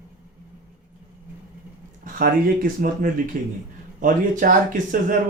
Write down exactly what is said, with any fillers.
खारिज किस्मत में लिखेंगे। और ये चार किस्से सर